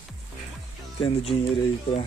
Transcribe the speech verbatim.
tendo dinheiro aí pra